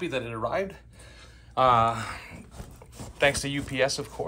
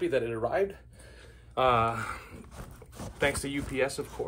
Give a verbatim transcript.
that it arrived. Uh, thanks to U P S, of course.